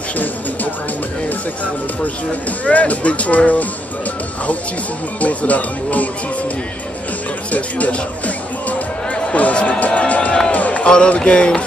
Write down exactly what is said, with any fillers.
Chance to beat Oklahoma and Texas in their first year in the Big twelve. I hope T C U pulls it out. I'm going to roll with T C U. Upset special. Who else we got? All the other games.